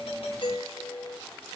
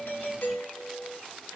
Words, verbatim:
(no speech)